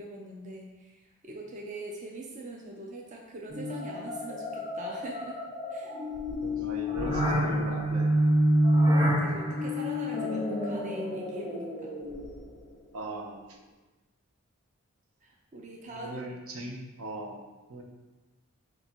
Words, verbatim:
봤는데 이거 되게 재밌으면서도 살짝 그런 세상이 안 왔으면 좋겠다. 저희 그런 세상이 오면 안 되는데. 네, 되게 어떻게 살아나갈지 막막하네, 얘기해보니까. 아, 우리 다음, 오늘 재밌, 어, 오늘